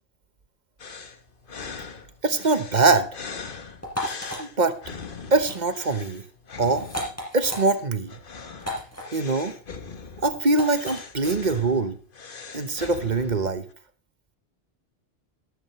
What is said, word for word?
It's not bad, but it's not for me. Or it's not me. You know, I feel like I'm playing a role instead of living a life.